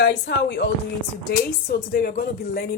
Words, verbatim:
Guys, how are we all doing today? So today we're going to be learning